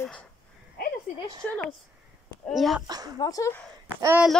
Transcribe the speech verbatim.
Ey, das sieht echt schön aus. Äh, ja. Warte. Äh, Leute.